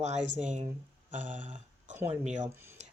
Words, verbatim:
utilizing uh, cornmeal.